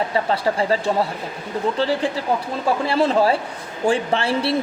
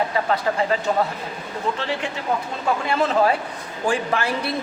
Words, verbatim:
একটা পাঁচটা ফাইবার জমা হওয়ার কথা, কিন্তু রোটরের ক্ষেত্রে কখনো কখনো এমন হয় ওই বাইন্ডিং